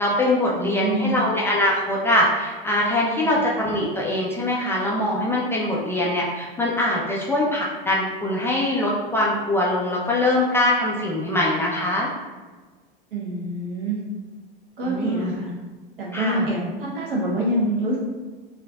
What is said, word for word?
แล้วเป็นบทเรียนให้เราในอนาคตอะอ่าแทนที่เราจะตำหนิตัวเองใช่ไหมคะแล้วมองให้มันเป็นบทเรียนเนี่ยมันอาจจะช่วยผลักดันคุณให้ลดความกลัวลงแล้วก็เริ่มกล้าทำสิ่งใหม่ๆนะคะอืมก็อืมดีนะคะแต่ก็ค่ะ แอบถ้าถ้าสมมติว่ายังรู้